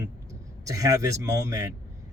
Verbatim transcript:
to have his moment